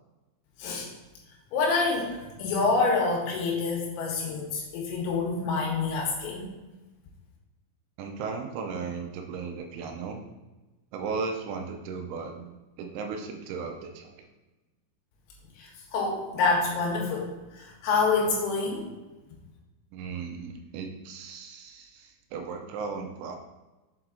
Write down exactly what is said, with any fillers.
What are your uh, creative pursuits, if you don't mind me asking? I'm trying to learn to play the piano. I've always wanted to, but it never seemed to have the time. Oh, that's wonderful. How it's going? Mm, it's a work in progress.